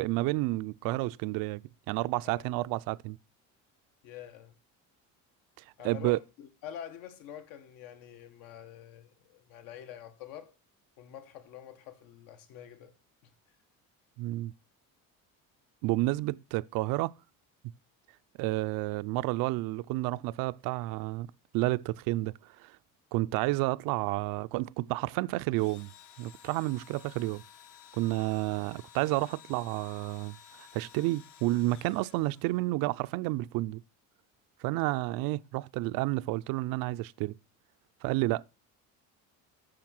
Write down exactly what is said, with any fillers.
ما بين القاهرة واسكندرية كده، يعني أربع ساعات هنا وأربع ساعات هنا. يا أه، انا رحت ب... القلعه دي، بس اللي هو كان يعني مع مع العيله يعتبر، والمتحف اللي هو متحف الاسماك ده. مم. بمناسبة القاهرة، آه، المرة اللي هو اللي كنا رحنا فيها بتاع ليلة التدخين ده، كنت عايز أطلع، كنت كنت حرفيا في آخر يوم، كنت رايح أعمل مشكلة في آخر يوم. كنا كنت عايز أروح أطلع هشتري، والمكان أصلا اللي هشتري منه جا- حرفيا جنب الفندق. فأنا إيه رحت للأمن فقلت له إن أنا عايز أشتري، فقال لي لا.